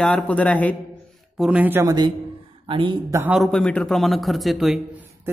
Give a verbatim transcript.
चार पदर आहेत पूर्ण ह्याच्यामध्ये आणि दहा रुपये मीटर प्रमाणे खर्च येतोय।